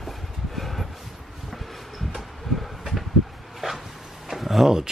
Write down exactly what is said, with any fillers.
Oh,